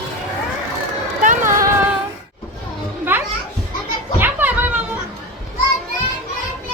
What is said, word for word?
Tamam. Bak. Yap bay bay Mamu.